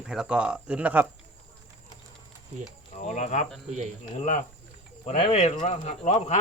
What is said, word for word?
ให้แล้วก็อึ้นนะครับเอาละครับผู้ใหญ่เงินละพอได้ไปล้อมขา